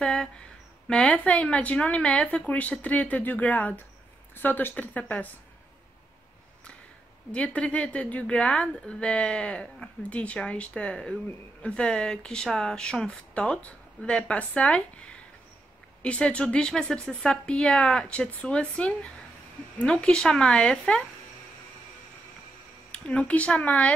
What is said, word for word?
me ethe, imagjinoni me ethe kur ishte tridhjetë e dy gradë. Sot është tridhjetë e pesë. Dje tridhjetë e dy gradë dhe vdiqja ishte dhe kisha shumë ftohtë dhe pasaj ishte e çuditshme sepse sa pija qetësuesin, nuk kisha ma ethe, nuk kisha ma